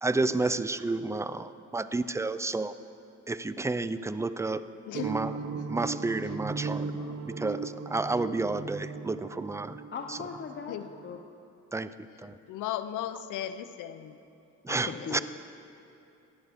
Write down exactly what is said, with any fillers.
I just messaged you my my details, so if you can, you can look up my my spirit in my chart, because I, I would be all day looking for mine. So thank you. Thank you. Thank you. Mo Mo said this.